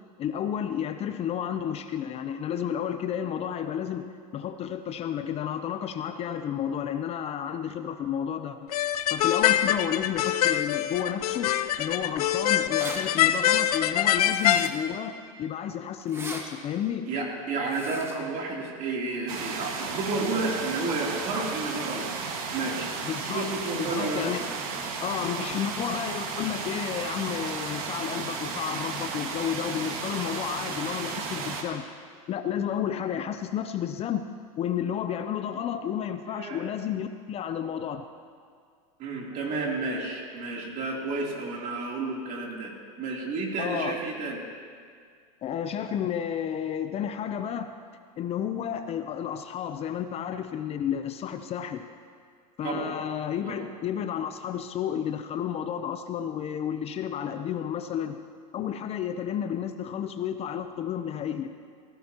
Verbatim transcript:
الاول يعترف ان هو عنده مشكله. يعني احنا لازم الاول كده ايه الموضوع هيبقى لازم نحط خطه شامله كده. انا هتناقش معاك يعني في الموضوع لان انا عندي خبره في الموضوع ده. ففي الاول كده هو لازم يحط جوه نفسه ان هو غلطان ويعترف ان ده غلط وان هو لازم من جواه يبقى عايز يحسن من نفسه. فاهمني؟ يع- يعني ده رقم واحد في إيه- الخطوه الاولى ان هو يعترف ان ده غلط. ماشي. بالظبط بالظبط يعني اه مش ان هو بقى يقول لك ايه يا عم ساعة قلبك وساعة ربك والجو ده وبالنسبه له الموضوع عادي اللي هو ما يحسش بالذنب. لا، لازم اول حاجه يحسس نفسه بالذنب وان اللي هو بيعمله ده غلط وما ينفعش ولازم يطلع عن الموضوع ده. امم تمام ماشي ماشي ده كويس أوي، أنا هقول له الكلام ده. ماشي، وإيه تاني؟ شايف اه إيه تاني؟ انا شايف ان تاني حاجه بقى ان هو الاصحاب زي ما انت عارف ان الصاحب ساحب. طبعا فيبعد يبعد عن اصحاب السوء اللي دخلوه الموضوع ده اصلا و- واللي شرب على ايديهم مثلا. اول حاجه يتجنب الناس دي خالص ويقطع علاقته بيهم نهائيا.